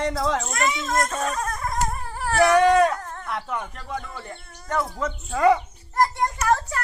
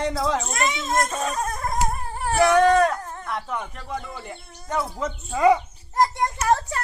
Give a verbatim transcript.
નવા હું તો તું થાય આ તો કે ગોડો લે લે ઉભો થ